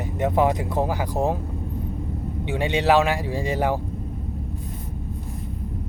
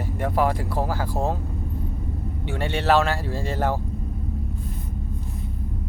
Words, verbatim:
เดี๋ยวพอถึงโค้งก็หักโค้งอยู่ในเลนเรานะอยู่ในเลนเรา